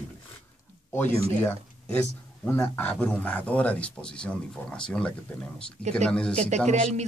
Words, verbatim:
Hoy en sí. día es una abrumadora disposición de información la que tenemos y que, que te, la necesitamos. Que te crea el mismo